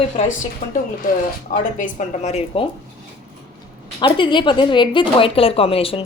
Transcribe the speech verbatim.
போய் price check பண்ணிட்டு உங்களுக்கு ஆர்டர் ப்ளேஸ் பண்ணுற மாதிரி இருக்கும். அடுத்து இதிலே பார்த்தீங்கன்னா red with white colour combination